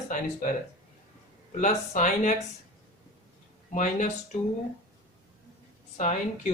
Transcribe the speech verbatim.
sine square x plus sine x minus two sign Q